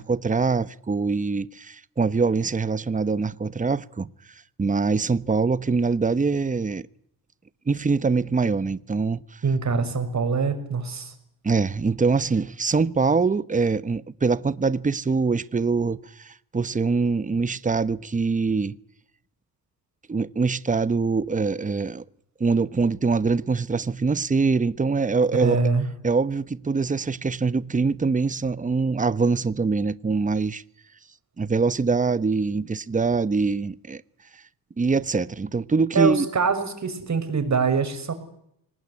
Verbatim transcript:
narcotráfico e com a violência relacionada ao narcotráfico, mas São Paulo a criminalidade é infinitamente maior, né? Então, Sim, cara, São Paulo é. Nossa. é, então assim, São Paulo é um- pela quantidade de pessoas, pelo por ser um, um estado que um, um estado é, é, onde, onde tem uma grande concentração financeira, então é, é, é, É, é óbvio que todas essas questões do crime também são, um, avançam também, né? Com mais velocidade, intensidade é, e etcétera. Então tudo é os que casos que se tem que lidar, e acho que são.